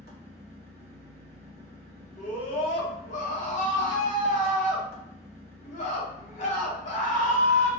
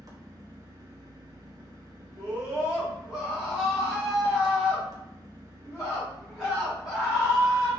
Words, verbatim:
(no speech)